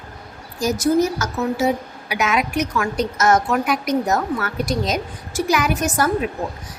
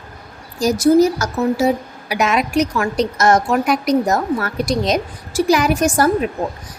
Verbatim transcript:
A junior accountant directly contact, uh, contacting the marketing head to clarify some report.